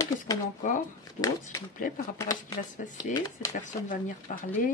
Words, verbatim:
Qu'est-ce qu'on a encore d'autre, s'il vous plaît, par rapport à ce qui va se passer? Cette personne va venir parler.